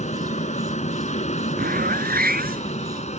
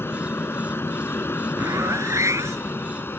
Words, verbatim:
(no speech)